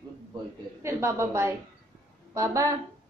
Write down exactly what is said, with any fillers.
Good boy. Tell Baba bye. Baba.